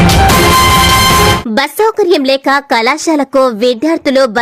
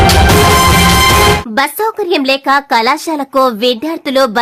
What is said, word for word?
bus సౌకర్యం లేక కళాశాలకు విద్యార్థులు